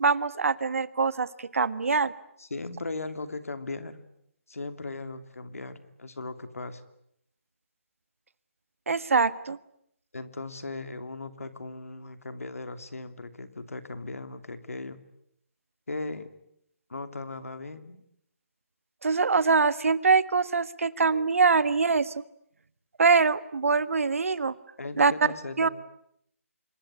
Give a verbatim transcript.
vamos a tener cosas que cambiar. Siempre hay algo que cambiar. Siempre hay algo que cambiar. Eso es lo que pasa. Exacto. Entonces uno está con un cambiadero siempre, que tú estás cambiando, que aquello, que no está nada bien. Entonces, o sea, siempre hay cosas que cambiar y eso, pero vuelvo y digo, Gente la que te enseña, canción,